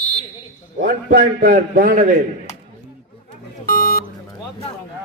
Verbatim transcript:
One point for Banavel.